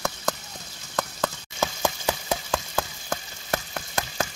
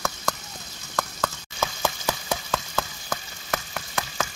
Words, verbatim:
(no speech)